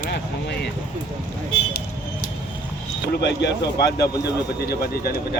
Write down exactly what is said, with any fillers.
અગિયારસો પાંચ દસ પંદર પચીસ પચીસ ચાલીસ પચાસ